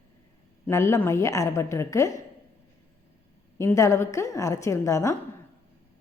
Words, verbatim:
நல்ல மைய அரைப்பட்டிருக்கு. இந்த அளவுக்கு அரைச்சிருந்தால் தான்